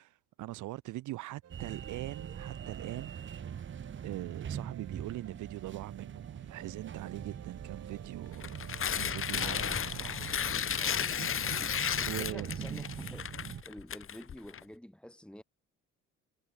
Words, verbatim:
انا صورت فيديو حتى الان حتى الان آه، صاحبي بيقول لي ان الفيديو ده ضاع منه. حزنت عليه جدا. كان فيديو فيديو و... ثانية ثانية ال- الفيديو والحاجات دي بحس ان هي